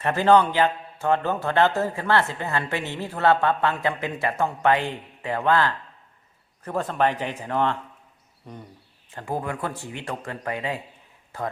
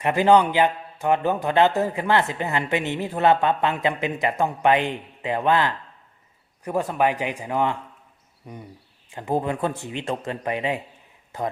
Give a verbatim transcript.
ถ้าพี่น้องอยากถอดดวงถอดดาวตื่นขึ้นมาสิไปหันไปหนีมีธุระปะปังจำเป็นจะต้องไปแต่ว่าคือว่าสบายใจแต่นออืมท่านผู้เป็นคนชีวิตตกเกินไปได้ถอด